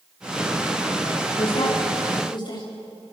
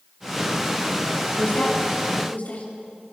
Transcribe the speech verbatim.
Good luck.